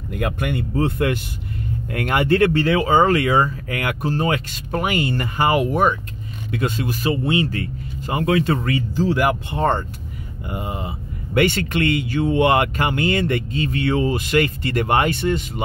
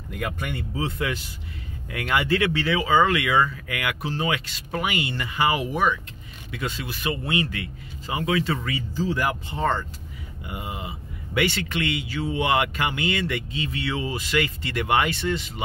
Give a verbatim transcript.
They got plenty boosters. And I did a video earlier and I could not explain how it worked because it was so windy. So I'm going to redo that part. Uh, basically, you uh, come in, they give you safety devices